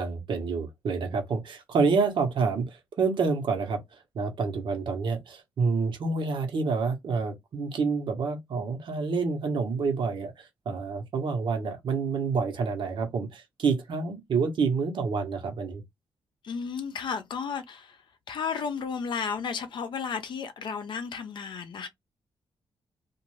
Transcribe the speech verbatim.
ยังเป็นอยู่เลยนะครับผมขออนุญาตสอบถามเพิ่มเติมก่อนนะครับณปัจจุบันตอนเนี้ยอืมช่วงเวลาที่แบบว่าเอ่อคุณกินแบบว่าของทานเล่นขนมบ่อยๆอะอ่าระหว่างวันน่ะมันมันบ่อยขนาดไหนครับผมกี่ครั้งหรือว่ากี่มื้อต่อวันน่ะครับอันนี้อืมค่ะก็ถ้ารวมๆแล้วเนี่ยเฉพาะเวลาที่เรานั่งทำงานนะ